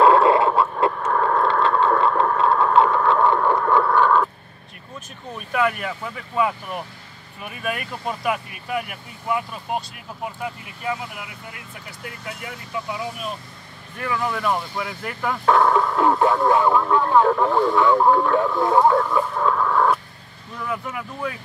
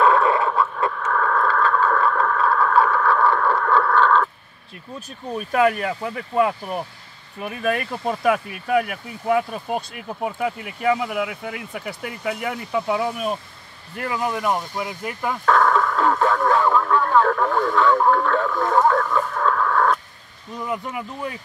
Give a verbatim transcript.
C Q C Q Italia, Quebec quattro, Florida Eco portatile, Italia Queen quattro, Fox Eco portatile, chiama della referenza Castelli Italiani Papa Romeo zero nove nove, Q R Z. Italia undici due, Mike Charlie Hotel. Scusa la zona due.